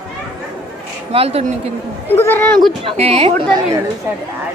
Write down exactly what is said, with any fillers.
వాళ్ళతో నీకు